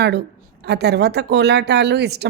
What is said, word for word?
ఆ తర్వాత కోలాటాలు ఇష్టం